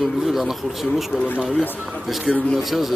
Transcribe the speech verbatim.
და ნახორციელოს ყველანაირი ეს კერიბინაციაზე